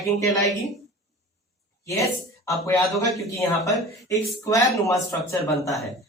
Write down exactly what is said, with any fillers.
कहलाएगी। यस, आपको याद होगा क्योंकि यहाँ पर एक स्क्वायर नुमा स्ट्रक्चर बनता है।